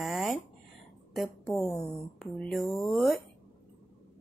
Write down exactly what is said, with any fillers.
tepung pulut